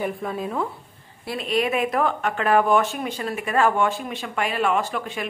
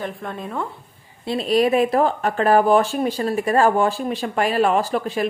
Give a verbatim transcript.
షెల్ఫ్లో నేను నేను ఏదైతే అక్కడ వాషింగ్ మిషన్ ఉంది కదా, ఆ వాషింగ్ మిషన్ పైన లాస్ట్లో ఒక షెల్ఫ్